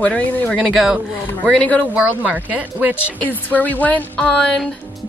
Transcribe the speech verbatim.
What are we gonna do? We're gonna go, we're gonna go to World Market, which is where we went on